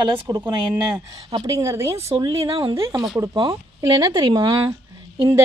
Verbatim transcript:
Colours கொடுக்குறோம் என்ன அப்படிங்கிறதையும் சொல்லி தான் வந்து நம்ம கொடுப்போம். இல்லை என்ன தெரியுமா, இந்த